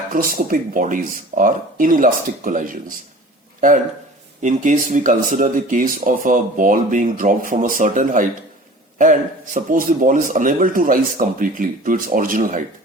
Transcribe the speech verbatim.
macroscopic bodies or inelastic collisions. And in case we consider the case of a ball being dropped from a certain height, and suppose the ball is unable to rise completely to its original height,